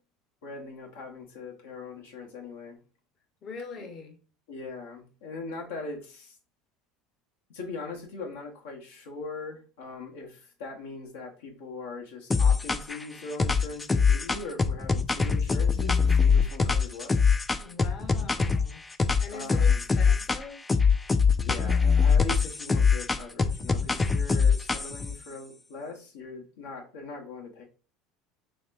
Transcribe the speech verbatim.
we're ending up having to pay our own insurance anyway. Really? Yeah, and not that it's, to be honest with you, I'm not quite sure um, if that means that people are just opting to use their own insurance completely, or if we're having two insurances and see which one covers what. Wow. And is um, it expensive? Yeah, at least if you want their coverage, you know, because if you're settling for less, you're not, they're not going to pay.